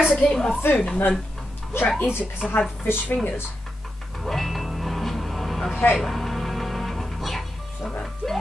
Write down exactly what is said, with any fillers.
I could eat my food and then try to eat it because I have fish fingers. Okay. So then.